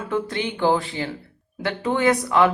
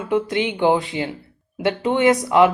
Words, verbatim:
to three Gaussian. The two S